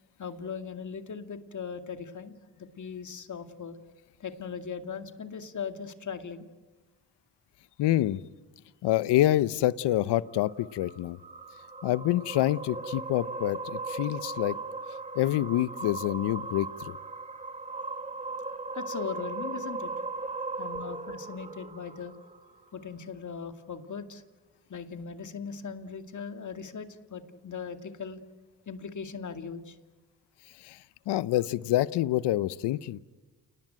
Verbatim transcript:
uh, blowing and a little bit uh, terrifying. The piece of uh, technology advancement is uh, just straggling. Hmm. Uh, A I is such a hot topic right now. I've been trying to keep up, but it feels like every week there's a new breakthrough. That's overwhelming, isn't it? I'm uh, fascinated by the potential uh, for goods, like in medicine and research, uh, research, but the ethical implications are huge. Ah, that's exactly what I was thinking.